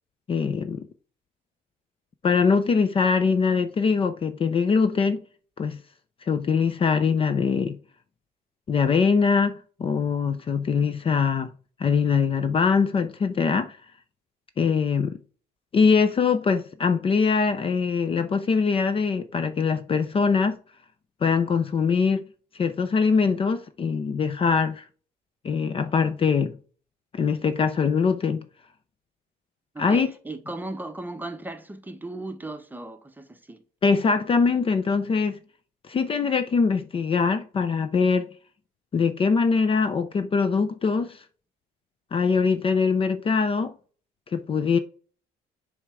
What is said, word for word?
Eh, para no utilizar harina de trigo que tiene gluten, pues se utiliza harina de, de avena o se utiliza harina de garbanzo, etcétera. Em, y eso pues amplía eh, la posibilidad de, para que las personas puedan consumir ciertos alimentos y dejar eh, aparte, en este caso, el gluten. Ahí, ¿Y cómo, enco- cómo encontrar sustitutos o cosas así? exactamente, entonces sí tendría que investigar para ver de qué manera o qué productos hay ahorita en el mercado que pudieran